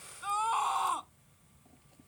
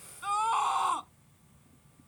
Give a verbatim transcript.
(no speech)